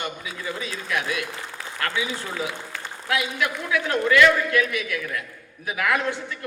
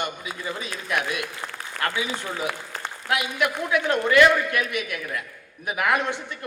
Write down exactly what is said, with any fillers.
அப்படிங்கிறவர் இருக்காரு அப்படின்னு சொல்லு. நான் இந்த கூட்டத்தில் ஒரே ஒரு கேள்வியை கேட்குறேன். இந்த நாலு வருஷத்துக்கு